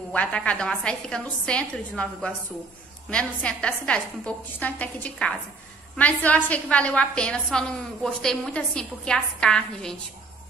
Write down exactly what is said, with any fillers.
O Atacadão Açaí fica no centro de Nova Iguaçu, né? No centro da cidade, um pouco distante daqui de casa. Mas eu achei que valeu a pena, só não gostei muito assim, porque as carnes, gente,